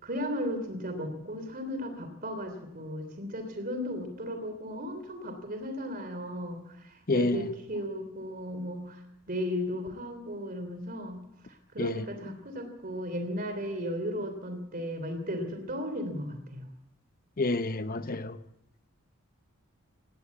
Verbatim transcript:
그야말로 진짜 먹고 사느라 바빠가지고 진짜 주변도 못 돌아보고 엄청 바쁘게 살잖아요. 애들 예, 키우고 뭐 내 일도 하고 이러면서 그러니까 예. 자꾸자꾸 옛날에 여유로웠던 때 막 이때를 좀 떠올리는 것 같아요. 예, 예, 맞아요.